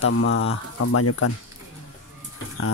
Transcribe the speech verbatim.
kita mengembangkan